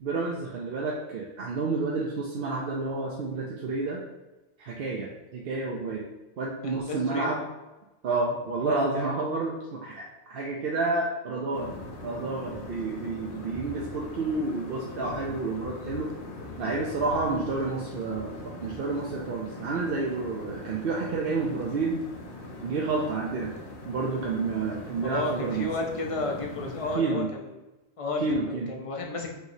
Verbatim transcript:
بيراميدز خلي بالك عندهم الواد اللي في نص الملعب ده اللي هو اسمه بلاتي توريه ده، حكايه حكايه وروايه، واد نص الملعب. اه والله العظيم عمر، حاجه كده رادار رادار بي بي بينجز كورته، والباص بتاعه حلو والامارات حلو. لعيب الصراحه مش دوري مصر، مش دوري مصر خالص، عامل زي كان في واحد كده جاي من البرازيل جه غلط عندنا برضه، كان اه كان في واد كده جه برازيل اه كيلو اه كان كان واخد ماسك